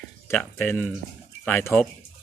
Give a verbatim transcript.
จะเป็นปลายทบ